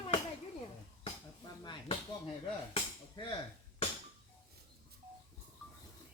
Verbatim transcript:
ไม่ได้ยุ่เนี่ยปั้นไม้เฮ็ดกล้องให้เด้อโอเค